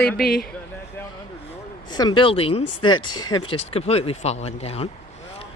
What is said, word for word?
There'd be some buildings that have just completely fallen down.